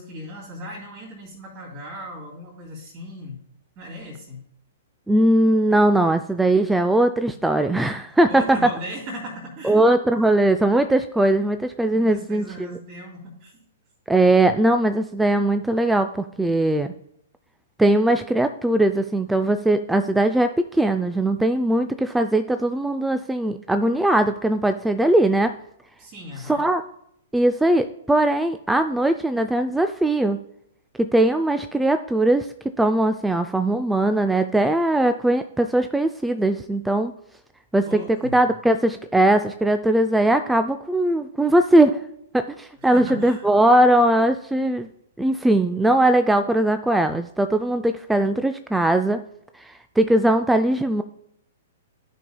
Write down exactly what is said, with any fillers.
crianças, ai, não entra nesse matagal, alguma coisa assim. Não era esse? Hum, não, não, essa daí já é outra história. Outro rolê? Outro rolê. São muitas coisas, muitas coisas Muitas nesse coisas ao sentido. mesmo tempo. É, não, mas essa daí é muito legal, porque tem umas criaturas, assim, então você. A cidade já é pequena, já não tem muito o que fazer e tá todo mundo, assim, agoniado, porque não pode sair dali, né? Sim, Só aham. isso aí. Porém, à noite ainda tem um desafio. Que tem umas criaturas que tomam, assim, ó, a forma humana, né? Até conhe- pessoas conhecidas. Então, você Ô, tem que ter louco. cuidado, porque essas, essas criaturas aí acabam com, com você. Elas te devoram, elas te. Enfim, não é legal cruzar com elas. Então todo mundo tem que ficar dentro de casa, tem que usar um talismã